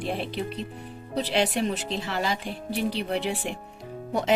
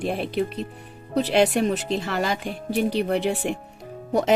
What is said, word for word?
दिया है, क्योंकि कुछ ऐसे मुश्किल हालात हैं जिनकी वजह से वो